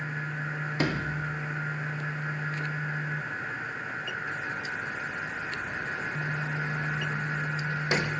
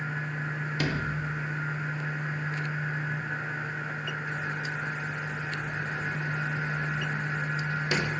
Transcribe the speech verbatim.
(no speech)